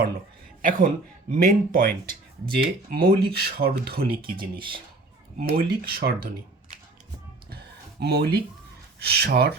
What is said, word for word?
বর্ণ। এখন main point যে মৌলিক স্বরধ্বনি কী জিনিস। মৌলিক স্বরধ্বনি, মৌলিক স্বর